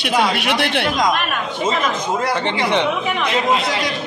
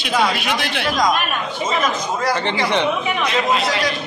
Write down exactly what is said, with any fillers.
বিষয়টাই চাই।